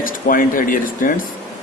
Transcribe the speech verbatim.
Next point है dear students,